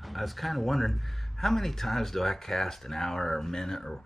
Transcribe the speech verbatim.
I was kind of wondering, how many times do I cast an hour or a minute or